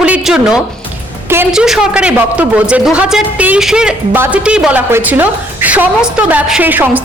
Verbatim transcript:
গুলির জন্য কেন্দ্রীয় সরকারের বক্তব্য যে দু হাজার তেইশের বাজেটেই বলা হয়েছিল সমস্ত ব্যবসায়ী সংস্থা